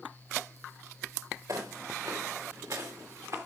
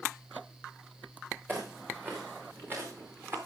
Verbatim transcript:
(no speech)